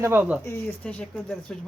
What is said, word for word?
Merhaba abla. İyiyiz, teşekkür ederiz çocuğum.